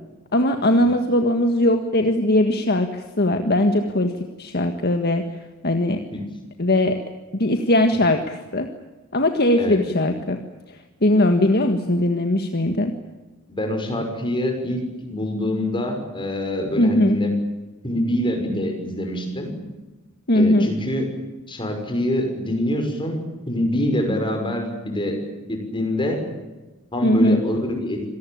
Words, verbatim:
Ama anamız babamız yok deriz diye bir şarkısı var. Bence politik bir şarkı ve hani ve bir isyan şarkısı. Ama keyifli bir Evet. şarkı. Bilmiyorum, biliyor musun, dinlemiş miydin? Ben o şarkıyı ilk bulduğumda e, Hı böyle hani hı. dinle klibiyle bir de izlemiştim. Hı E, hı. çünkü şarkıyı dinliyorsun, klibiyle beraber bir de gittiğinde Hı tam böyle hı. ağır bir